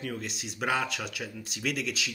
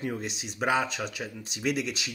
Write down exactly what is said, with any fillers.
che si sbraccia, cioè si vede che ci